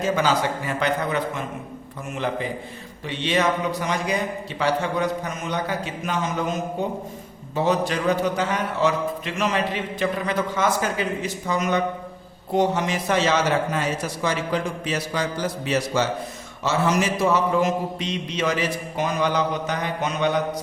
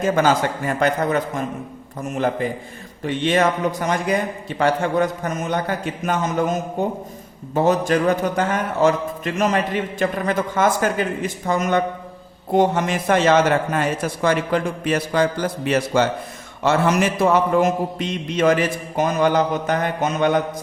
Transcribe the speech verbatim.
क्या बना सकते हैं पाइथागोरस फार्मूला पे। तो ये आप लोग समझ गए कि पाइथागोरस फार्मूला का कितना हम लोगों को बहुत ज़रूरत होता है। और ट्रिग्नोमेट्री चैप्टर में तो खास करके इस फार्मूला को हमेशा याद रखना है, H square equal to P square plus B square. और हमने तो आप लोगों को पी बी और एच कौन वाला होता है, कौन वाला